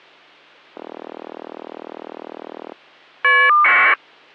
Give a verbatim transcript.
(no speech)